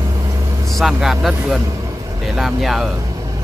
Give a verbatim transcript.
san gạt đất vườn để làm nhà ở.